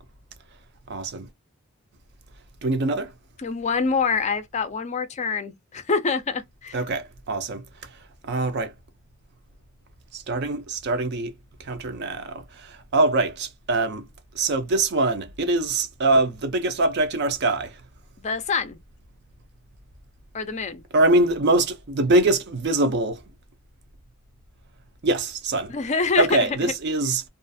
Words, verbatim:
Awesome. Do we need another? One more. I've got one more turn. Okay, awesome. All right. Starting starting the counter now. All right. Um, so this one, it is uh, the biggest object in our sky. The sun. Or the moon. Or I mean the most the biggest visible. Yes, sun. Okay, this is